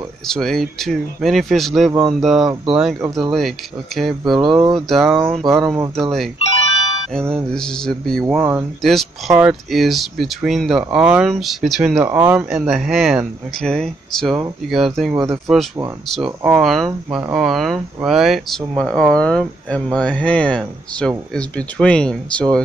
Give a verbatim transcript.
So A two. Many fish live on the blank of the lake. Okay, below, down, bottom of the lake. And then this is a B one. This part is between the arms, between the arm and the hand. Okay, so you gotta think about the first one. So arm, my arm, right? So my arm and my hand. So it's between. So